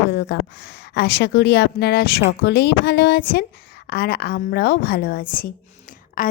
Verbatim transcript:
Welcome. আশা করি আপনারা সকলেই ভালো আছেন আর আমরাও ভালো আছি।